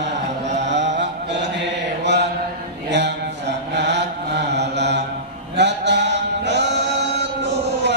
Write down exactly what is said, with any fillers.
kehewan yang sangat malang datang